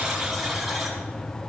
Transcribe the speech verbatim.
(no speech)